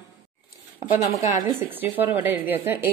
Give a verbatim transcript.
അപ്പോൾ നമുക്ക് ആദ്യം സിക്സ്റ്റി ഫോർ ഇവിടെ എഴുതി വെക്കാം.